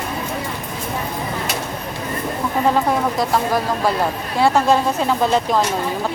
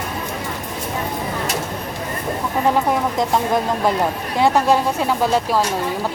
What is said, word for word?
Ako na lang kayo magtatanggal ng balat. Tinatanggalan kasi ng balat yung ano, yung